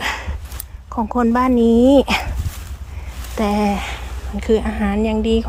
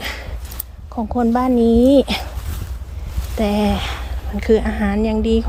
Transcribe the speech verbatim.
ของคนบ้านนี้แต่มันคืออาหารอย่างดี